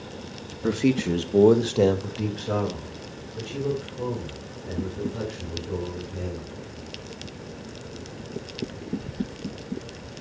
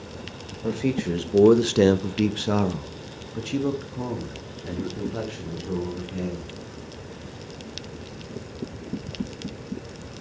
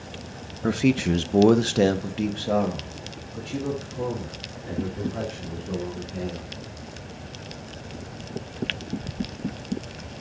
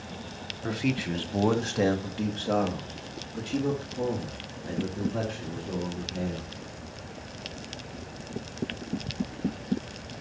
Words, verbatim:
Her features bore the stamp of deep sorrow, but she looked calmer, and her complexion was no longer pale.